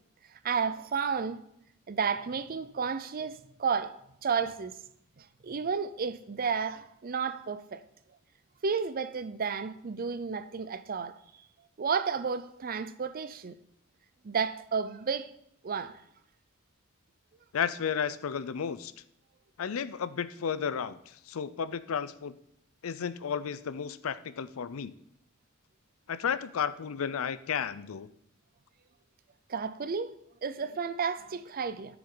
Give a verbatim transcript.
I have found that making conscious co- choices, even if they are not perfect, feels better than doing nothing at all. What about transportation? That's a big one. That's where I struggle the most. I live a bit further out, so public transport isn't always the most practical for me. I try to carpool when I can, though. Carpooling is a fantastic idea.